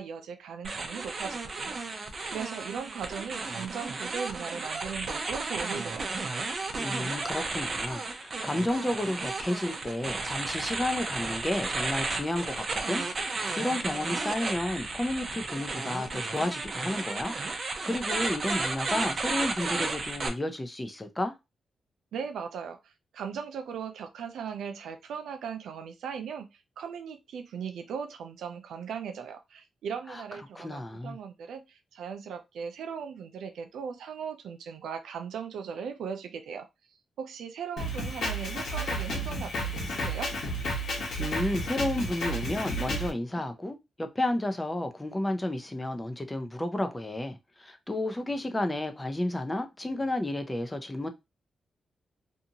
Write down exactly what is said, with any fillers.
이어질 가능성이 높아지거든요. 그래서 이런 과정이 감정 조절 문화를 만드는 데도 도움이 돼요. 음, 그렇군요. 감정적으로 격해질 때 잠시 시간을 갖는 게 정말 중요한 것 같거든. 이런 경험이 쌓이면 커뮤니티 분위기가 더 좋아지기도 하는 거야. 그리고 이런 문화가 새로운 분들에게도 이어질 수 있을까? 네, 맞아요. 감정적으로 격한 상황을 잘 풀어나간 경험이 쌓이면 커뮤니티 분위기도 점점 건강해져요. 이런 아, 문화를 경험한 그렇구나. 구성원들은 자연스럽게 새로운 분들에게도 상호 존중과 감정 조절을 보여주게 돼요. 혹시 새로운 분이 하면은 효과적인 행동 같은 게 있으세요? 음, 새로운 분이 오면 먼저 인사하고 옆에 앉아서 궁금한 점 있으면 언제든 물어보라고 해. 또 소개 시간에 관심사나 친근한 일에 대해서 질문